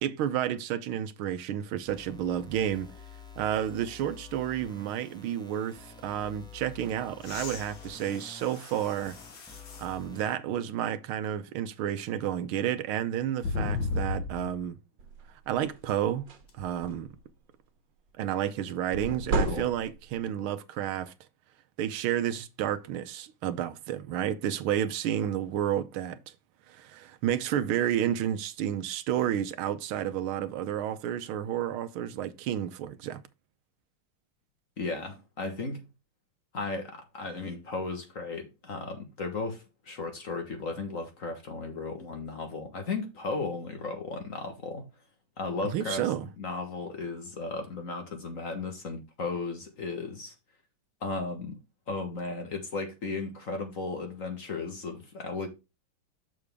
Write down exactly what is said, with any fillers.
it provided such an inspiration for such a beloved game. Uh, the short story might be worth um, checking out, and I would have to say so far um, that was my kind of inspiration to go and get it. And then the fact that um, I like Poe, um, and I like his writings, and I feel like him and Lovecraft, they share this darkness about them, right? This way of seeing the world that makes for very interesting stories outside of a lot of other authors or horror authors, like King, for example. Yeah, I think I I I mean Poe is great. Um, they're both short story people. I think Lovecraft only wrote one novel. I think Poe only wrote one novel. Uh, I believe Lovecraft's so. novel is uh, The Mountains of Madness, and Poe's is um oh man, it's like the incredible adventures of Alec